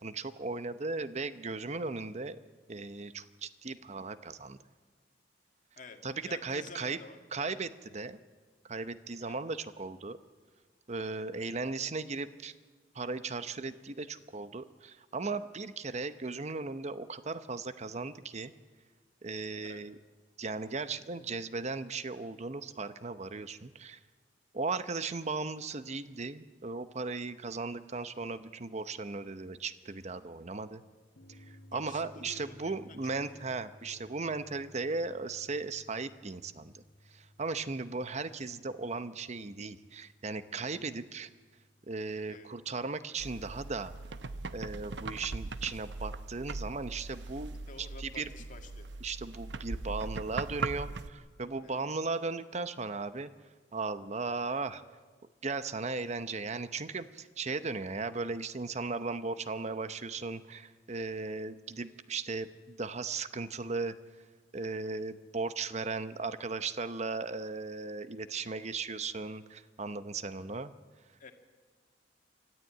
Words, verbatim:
Bunu çok oynadı ve gözümün önünde e, çok ciddi paralar kazandı. Evet. Tabii ki de kayıp kayıp kaybetti de. Kaybettiği zaman da çok oldu. Ee, eğlencesine girip parayı çarçur ettiği de çok oldu. Ama bir kere gözümün önünde o kadar fazla kazandı ki e, yani gerçekten cezbeden bir şey olduğunu farkına varıyorsun. O arkadaşın bağımlısı değildi. E, o parayı kazandıktan sonra bütün borçlarını ödedi ve çıktı, bir daha da oynamadı. Ama işte bu ment ha, işte bu mentaliteye sahip bir insandı. Ama şimdi bu herkeste olan bir şey değil. Yani kaybedip e, kurtarmak için daha da e, bu işin içine battığın zaman işte bu ciddi bir işte bu bir bağımlılığa dönüyor ve bu bağımlılığa döndükten sonra abi Allah gel sana eğlence, yani çünkü şeye dönüyor ya, böyle işte insanlardan borç almaya başlıyorsun, e, gidip işte daha sıkıntılı e, borç veren arkadaşlarla e, iletişime geçiyorsun, anladın sen onu.